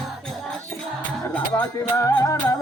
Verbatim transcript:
రావా శివ